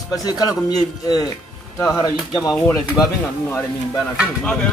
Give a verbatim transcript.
parce que kala ko mi eh ta hara jama wole fi babinga no are min bana fi